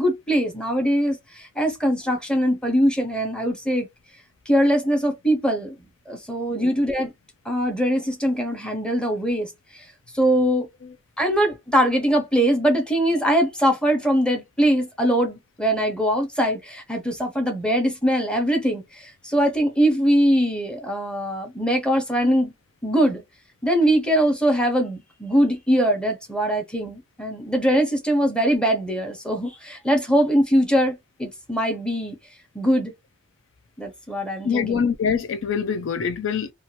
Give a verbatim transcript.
good place nowadays, as construction and pollution, and I would say carelessness of people. So due to that, uh, drainage system cannot handle the waste. So I'm not targeting a place, but the thing is, I have suffered from that place a lot. When I go outside, I have to suffer the bad smell, everything. So I think if we uh, make our surrounding good, then we can also have a good year. That's what I think. And the drainage system was very bad there, so let's hope in future it might be good. That's what I'm Yeah, thinking. don't guess. It will be good. It will.